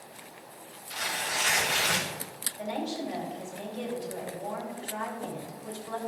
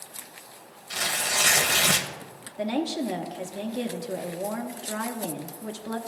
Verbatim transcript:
The name Chinook has been given to a warm, dry wind which blows